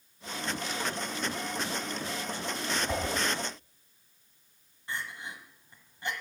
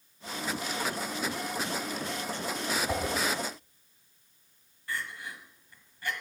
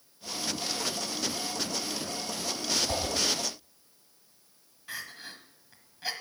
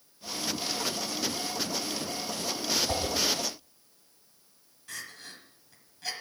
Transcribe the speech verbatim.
(no speech)